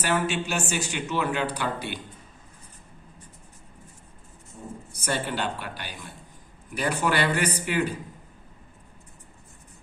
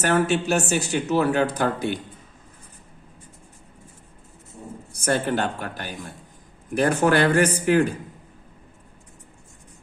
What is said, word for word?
seventy plus sixty, two hundred thirty second आपका time है। Therefore average speed